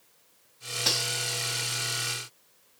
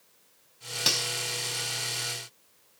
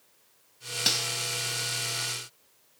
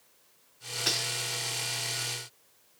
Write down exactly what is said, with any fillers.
(no speech)